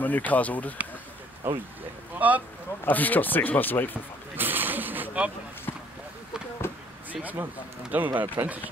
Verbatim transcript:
My new car's ordered. Oh yeah. Up. I've just got six months to wait for the fucking. Up. Six months. I'm done with my apprenticeship.